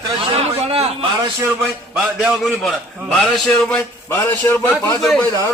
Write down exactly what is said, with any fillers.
बाराशे रुपये देवा कोणी बोला बाराशे रुपये बाराशे रुपये पाच रुपये दहा